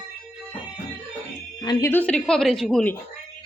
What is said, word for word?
आणि ही दुसरी खोबऱ्याची गुणी.